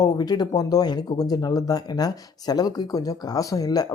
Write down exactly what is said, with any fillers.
விட்டுட்டு போனதும் எனக்கு கொஞ்சம் நல்லது தான். ஏன்னா செலவுக்கு கொஞ்சம் காசும் இல்லை.